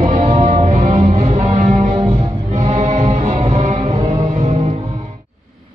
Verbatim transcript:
(no speech)